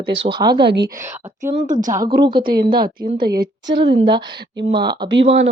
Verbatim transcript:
ಮತ್ತೆ ಸೊ ಹಾಗಾಗಿ ಅತ್ಯಂತ ಜಾಗರೂಕತೆಯಿಂದ ಅತ್ಯಂತ ಎಚ್ಚರದಿಂದ ನಿಮ್ಮ ಅಭಿಮಾನ